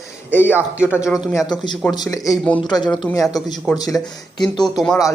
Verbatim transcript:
এই আত্মীয়টার জন্য তুমি এত কিছু করছিলে, এই বন্ধুটার জন্য তুমি এত কিছু করছিলে, কিন্তু তোমার